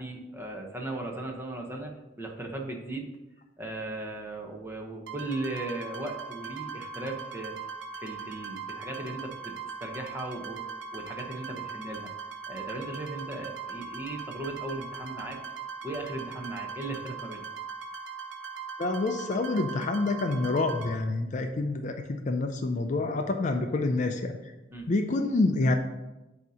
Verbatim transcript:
آآ سنة ورا سنة، سنة ورا سنة، والاختلافات بتزيد آآ و وكل وقت وليه اختلاف في في ال في ال في الحاجات اللي أنت بتسترجعها و والحاجات اللي أنت بتحن لها. آآ طب أنت شايف أنت إيه إيه تجربة أول امتحان معاك وإيه آخر امتحان معاك؟ إيه اللي اختلف ما بينهم؟ لأ بُص، أول امتحان ده كان رعب يعني، أنت أكيد أكيد كان نفس الموضوع، أعتقد عند كل الناس يعني. إمم. بيكون يعني